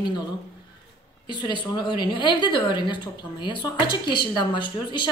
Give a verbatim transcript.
Emin olun. Bir süre sonra öğreniyor. Evde de öğrenir toplamayı. Sonra açık yeşilden başlıyoruz. İşaret